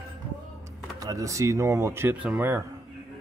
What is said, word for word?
I just see normal chips in there.